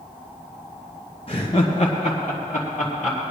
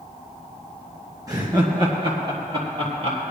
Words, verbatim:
Ha ha ha ha ha ha.